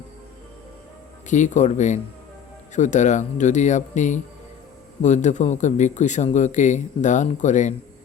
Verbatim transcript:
কী করবেন। সুতরাং যদি আপনি বুদ্ধপ্রমুখ ভিক্ষু সংঘকে দান করেন